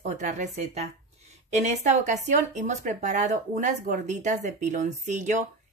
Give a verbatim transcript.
otra receta. En esta ocasión hemos preparado unas gorditas de piloncillo